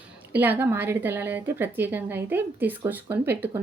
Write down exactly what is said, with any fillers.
ఇలాగా మారేడు దళాలు అయితే ప్రత్యేకంగా అయితే తీసుకొచ్చుకొని పెట్టుకున్నాను.